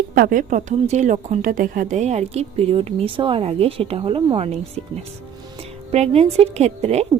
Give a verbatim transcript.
ভাবে প্রথম যে লক্ষণটা দেখা দেয় আর কি পিরিয়ড মিস হওয়ার আগে সেটা হলো মর্নিং সিকনেস। প্রেগন্যান্সির ক্ষেত্রে